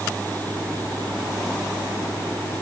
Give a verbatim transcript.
(no speech)